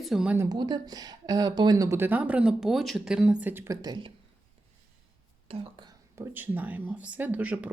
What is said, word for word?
у мене буде, повинно бути набрано по чотирнадцять петель. Так, починаємо. Все дуже просто.